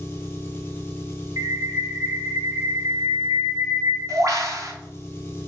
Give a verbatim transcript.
(no speech)